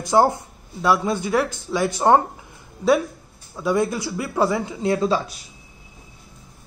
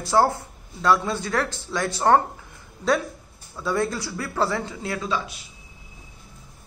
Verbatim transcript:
Lights off, darkness detects, lights on, then the vehicle should be present near to that.